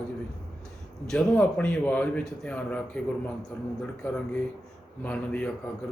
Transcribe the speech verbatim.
ਜਦੋਂ ਆਪਣੀ ਆਵਾਜ਼ ਵਿੱਚ ਧਿਆਨ ਰੱਖ ਕੇ ਗੁਰਮੰਤਰ ਨੂੰ ਦ੍ਰਿੜ ਕਰਾਂਗੇ, ਮਨ ਦੀ ਇਕਾਗਰ